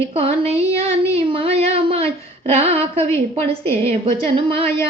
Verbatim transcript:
કનૈયાની માયામાં રાખવી પડશે ભજન માયા।